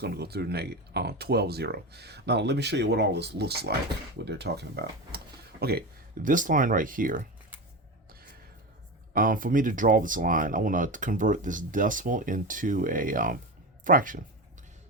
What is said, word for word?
going to go through negative uh, twelve zero. Now let me show you what all this looks like, what they're talking about. Okay, this line right here, um, for me to draw this line, I want to convert this decimal into a um, fraction.